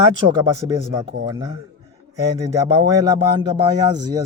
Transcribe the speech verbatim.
atsho ke abasebenzi bakhona and ndiyabawela abantu abayaziyo